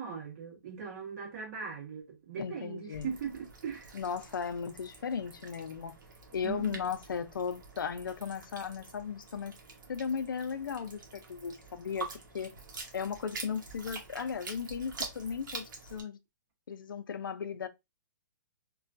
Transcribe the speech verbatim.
concordo. Então ela não dá trabalho. Depende. Entendi. Nossa, é muito diferente mesmo. Eu, uhum. nossa, eu tô, ainda tô nessa, nessa busca, mas você deu uma ideia legal do scrapbook, sabia? Porque é uma coisa que não precisa... Aliás, eu entendo que nem todos precisam, de, precisam ter uma habilidade